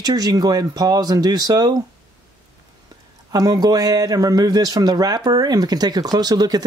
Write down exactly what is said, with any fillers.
You can go ahead and pause and do so. I'm going to go ahead and remove this from the wrapper, and we can take a closer look at